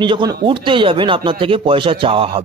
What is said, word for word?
আপনি যখন উঠতে যাবেন আপনার থেকে পয়সা চাওয়া হবে।